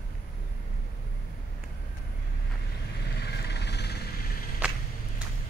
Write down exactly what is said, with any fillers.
(no speech)